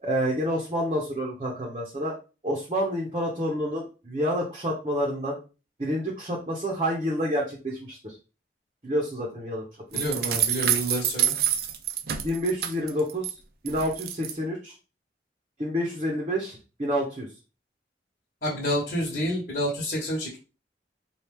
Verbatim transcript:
Ee, gene Osmanlı'dan soruyorum kankam ben sana. Osmanlı İmparatorluğu'nun Viyana kuşatmalarından birinci kuşatması hangi yılda gerçekleşmiştir? Biliyorsun zaten Viyana kuşatması. Biliyorum abi, biliyorum, yılları söyle. bin beş yüz yirmi dokuz, bin altı yüz seksen üç, bin beş yüz elli beş, bin altı yüz. Ha bin altı yüz değil, bin altı yüz seksen üç.